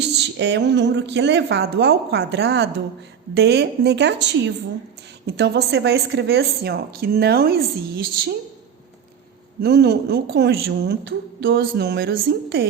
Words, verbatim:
é um número que elevado ao quadrado dê negativo. Então, você vai escrever assim, ó, que não existe no, no, no conjunto dos números inteiros.